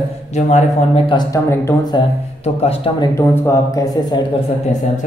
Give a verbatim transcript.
जो हमारे फ़ोन में कस्टम रिंगटोन्स है, तो कस्टम रिंगटोन्स को आप कैसे सेट कर सकते हैं सैमसंग